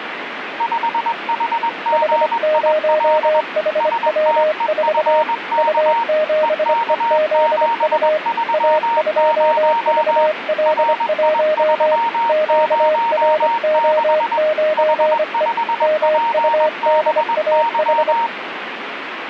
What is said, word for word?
(no speech)